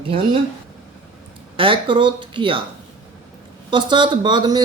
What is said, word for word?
अध्ययन अक्रोत किया। पश्चात बाद में